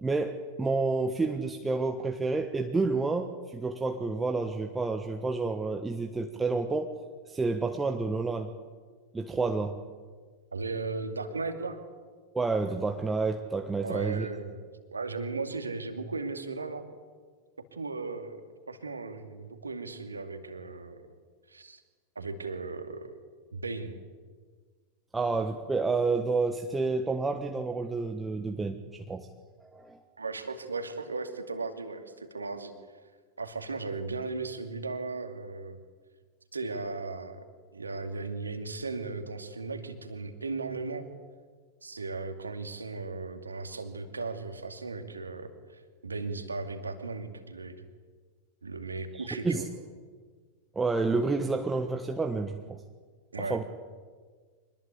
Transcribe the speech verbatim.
Mais mon film de super-héros préféré est de loin, figure-toi que voilà, je vais pas, je vais pas genre euh, hésiter très longtemps, c'est Batman de Nolan. Les trois là. Avec euh, Dark Knight, là. Ouais, The Dark Knight, Dark Knight Ouais, Rises. ouais, j'aime- moi aussi, j'ai j'ai beaucoup aimé ceux-là, là. Surtout, euh, franchement, euh, j'ai beaucoup aimé celui avec, euh, avec euh, Bane. Ah, avec- euh, dans- c'était Tom Hardy dans le rôle de, de, de Ben, je pense. Ouais, je crois que, ouais, je crois que ouais, c'était Tom Hardy, ouais, c'était Tom Hardy. Ah, franchement, j'avais bien aimé celui-là, là. euh, Tu sais, il y a, il y a, il y a une il y a une scène euh, dans ce film-là qui tourne énormément. C'est euh, quand ils sont euh, dans la sorte de cave euh, façon et que euh, Ben il se bat avec Batman et qu'il le, il le met couché, tu vois. Brise. Ouais, il le brise la colonne vertébrale même, je pense. Enfin, Ouais.